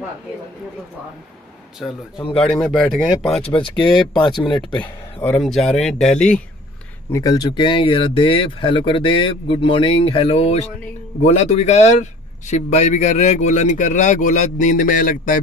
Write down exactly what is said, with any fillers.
चलो हम गाड़ी में बैठ गए पाँच बज के पाँच मिनट पे और हम जा रहे हैं दिल्ली। निकल चुके हैं। ये रहा देव, हेलो कर देव, गुड मॉर्निंग, हेलो। गोला तू भी कर, शिव भाई भी कर रहे हैं, गोला नहीं कर रहा, गोला नींद में लगता है।